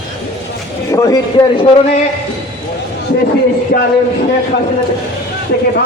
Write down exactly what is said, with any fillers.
শহীদদের স্মরণে শেখ হাসিনা থেকে